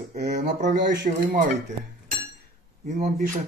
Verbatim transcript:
Направляючий ви маєте. Він вам більше